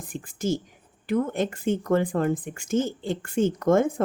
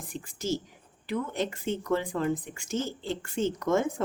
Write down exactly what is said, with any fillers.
sixty. two x equals one sixty, x equals